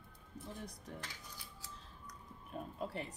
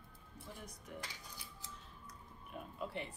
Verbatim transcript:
What is this? Jump. Okay,